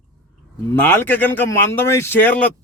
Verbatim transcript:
నాలుక కనుక మందమై షేర్ల